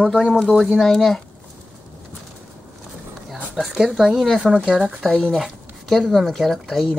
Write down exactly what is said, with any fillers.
元にも動じないね。やっぱスケルトンいいね。そのキャラクターいいね。スケルトンのキャラクターいいね。